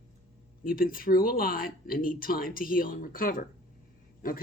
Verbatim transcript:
You've been through a lot and need time to heal and recover.